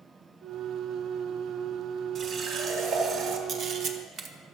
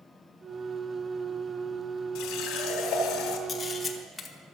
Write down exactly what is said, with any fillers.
(no speech)